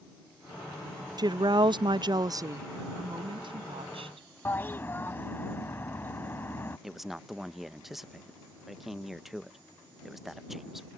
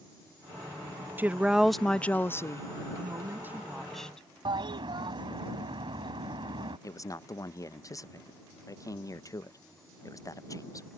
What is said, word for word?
She had roused my jealousy the moment he watched. It was not the one he had anticipated, but it came near to it. It was that of James.